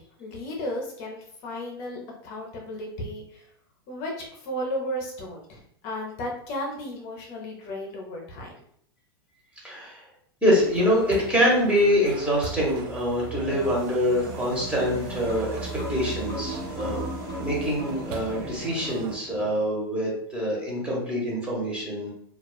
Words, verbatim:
Leaders can final accountability, which followers don't, and that can be emotionally drained over time. Yes, you know, it can be exhausting uh, to live under constant uh, expectations, um, making uh, decisions uh, with uh, incomplete information,